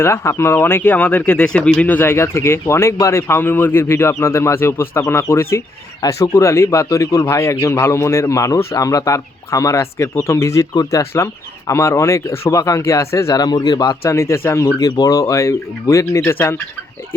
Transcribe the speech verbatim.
আপনারা অনেকেই আমাদেরকে দেশের বিভিন্ন জায়গা থেকে অনেকবার এই ফার্মি মুরগির ভিডিও আপনাদের মাঝে উপস্থাপনা করেছি। শুকুর আলী বা তরিকুল ভাই একজন ভালো মনের মানুষ। আমরা তার খামার আজকের প্রথম ভিজিট করতে আসলাম। আমার অনেক শুভাকাঙ্ক্ষী আছে যারা মুরগির বাচ্চা নিতে চান, মুরগির বড় বুয়েট নিতে চান,